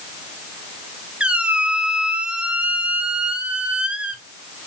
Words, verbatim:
(no speech)